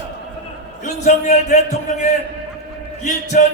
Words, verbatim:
윤석열 대통령의 이천